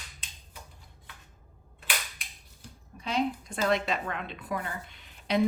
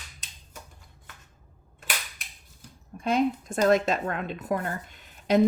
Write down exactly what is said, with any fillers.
Okay, because I like that rounded corner. And